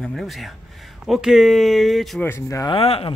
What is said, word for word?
한번 해보세요. 오케이, 출발하겠습니다. 감사합니다.